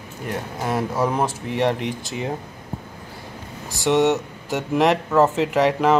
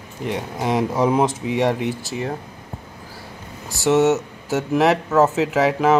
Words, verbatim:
Yeah, and almost we are reached here. So the net profit right now